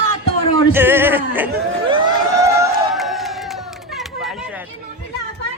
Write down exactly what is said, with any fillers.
Toros naman.